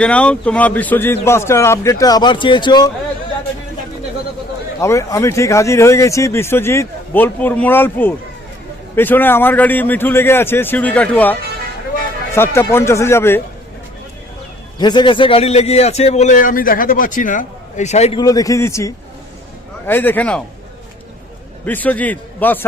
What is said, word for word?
নাও তোমরা বিশ্বজিৎ মাস্টার আপডেটটা আবার চেয়েছো, আমি ঠিক হাজির হয়ে গেছি। বিশ্বজিৎ বোলপুর মোরালপুর, পেছনে আমার গাড়ি মিঠু লেগে আছে শিউড়ি কাটুয়া, সাতটা পঞ্চাশে যাবে। ঘেসে ঘেসে গাড়ি লেগে আছে বলে আমি দেখাতে পাচ্ছি না, এই সাইডগুলো দেখিয়ে দিচ্ছি। এই দেখে নাও বিশ্বজিৎ বাস